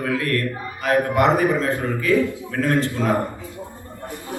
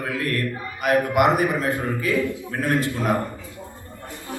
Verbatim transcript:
వెళ్ళి ఆ యొక్క పార్వతీ పరమేశ్వరుడికి విన్నవించుకున్నారు.